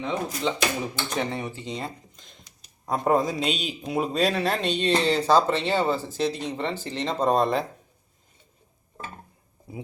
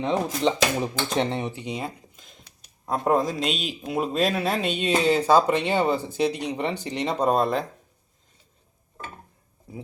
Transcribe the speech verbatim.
அதனால் ஊற்றிக்கலாம், உங்களுக்கு பிடிச்ச எண்ணெய் ஊற்றிக்கிங்க. அப்புறம் வந்து நெய் உங்களுக்கு வேணும்னா நெய் சாப்பிட்றீங்க சேர்த்திக்கிங்க ஃப்ரெண்ட்ஸ், இல்லைன்னா பரவாயில்ல.